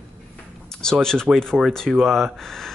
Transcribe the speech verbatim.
So let's just wait for it to uh,